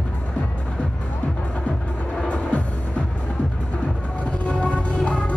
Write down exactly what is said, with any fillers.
(no speech)